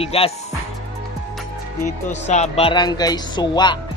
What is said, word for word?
Bigas dito sa Barangay Suwa.